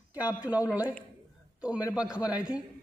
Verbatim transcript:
क्या आप चुनाव लड़ें, तो मेरे पास खबर आई थी